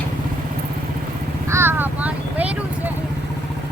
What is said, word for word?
આ હા પાણી ભર્યું છે.